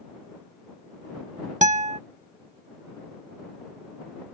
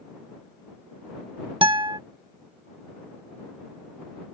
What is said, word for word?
(no speech)